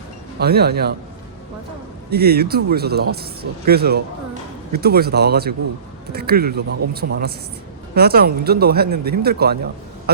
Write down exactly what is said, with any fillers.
아니야 아니야. 맞아. 이게 유튜브에서도 나왔었어. 그래서 응. 유튜브에서 나와가지고 응. 댓글들도 막 엄청 많았었어. 하장 운전도 했는데 힘들 거 아니야.